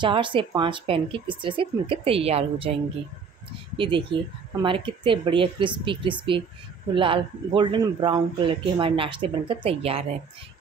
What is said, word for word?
चार से पाँच पैनकेक इस तरह से मिलकर तैयार हो जाएंगे। ये देखिए हमारे कितने बढ़िया क्रिस्पी क्रिस्पी लाल गोल्डन ब्राउन कलर के हमारे नाश्ते बनकर तैयार है।